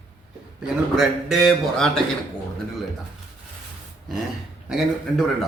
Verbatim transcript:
ഞങ്ങൾ ബ്രെഡ് പൊറാട്ടൊക്കെയാണ് കൊടുത്തിട്ടുള്ളത് കേട്ടോ. ഏഹ് അങ്ങനെ രണ്ട് ബ്രെഡാ